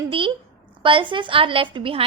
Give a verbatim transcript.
the pulses are left behind.